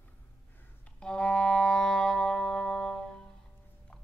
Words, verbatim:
(no speech)